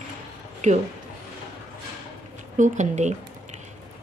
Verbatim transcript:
to to फंदे